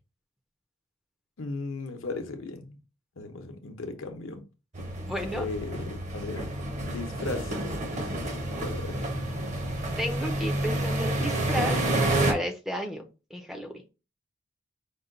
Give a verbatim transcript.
Mm, me parece bien. Hacemos un intercambio. Bueno, Eh, a ver, disfraz. tengo que ir pensando en disfraz para este año, en Halloween.